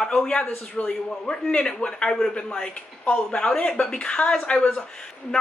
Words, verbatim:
oh yeah, this is really well written, and it would I would have been like all about it, but because I was not